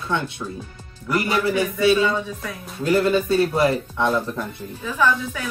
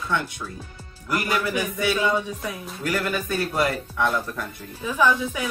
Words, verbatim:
country. We I'm live in the city. We live in the city, but I love the country. That's what I was just saying.